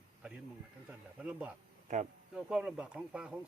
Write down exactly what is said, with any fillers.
ขันเห็นมึงทั้งสั้นแหละมันลำบากครับแล้วความลำบากของฟ้าของ